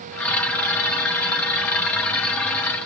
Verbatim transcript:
(no speech)